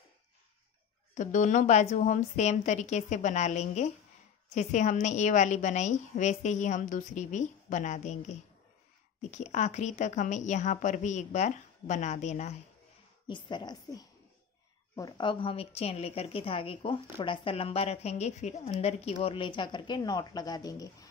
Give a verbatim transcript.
तो दोनों बाजू हम सेम तरीके से बना लेंगे। जैसे हमने ए वाली बनाई वैसे ही हम दूसरी भी बना देंगे। देखिए आखिरी तक हमें यहाँ पर भी एक बार बना देना है इस तरह से। और अब हम एक चेन लेकर के धागे को थोड़ा सा लंबा रखेंगे, फिर अंदर की ओर ले जा करके नॉट लगा देंगे।